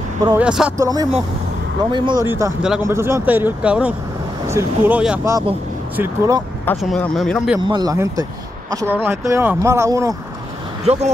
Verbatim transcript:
Pero exacto, lo mismo, lo mismo de ahorita, de la conversación anterior, cabrón. Circuló ya, papo. Circuló. Acho, me, me miran bien mal la gente. Acho, cabrón, la gente mira más mal a uno. Yo como